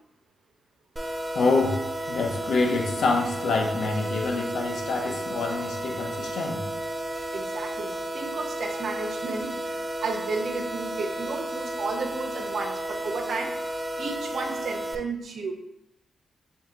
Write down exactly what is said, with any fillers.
Oh, that's great. It sounds like manageable if I start small and stay consistent. Exactly. Think of stress management as building a toolkit. You don't use all the tools at once, but over time, each one strengthens you.